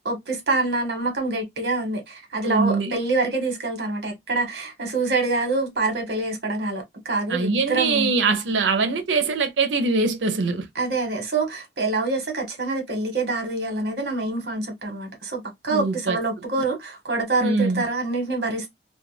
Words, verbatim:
ఒప్పిస్తా అన్న నమ్మకం గట్టిగా ఉంది. అది లవ్ ఉంది. పెళ్లి వరకే తీసుకెళ్తా అనమాట. ఎక్కడ సూసైడ్ గాదు, పారిపోయి పెళ్లి చేసుకోవడం గాదు. కాదు అయ్యన్నీ ఇద్దరం అసలు అవన్నీ చేసే లెక్కైతే ఇది వేస్ట్ అసలు. అదే అదే. సో, పె లవ్ చేస్తే ఖచ్చితంగా అది పెళ్ళికే దారి తీయాలనేది నా మెయిన్ కాన్సెప్ట్ అనమాట. సో, పక్కా ఒప్పిస్తా. సూపర్. వాళ్ళు సూపర్. ఒప్పుకోరు, కొడతారు, హ్మ్. తిడతారు, అన్నిటిని భరిస్